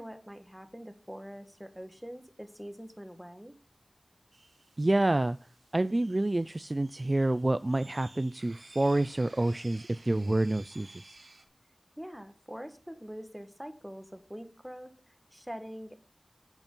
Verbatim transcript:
what might happen to forests or oceans if seasons went away? Yeah, I'd be really interested in to hear what might happen to forests or oceans if there were no seasons. Yeah, forests would lose their cycles of leaf growth, shedding,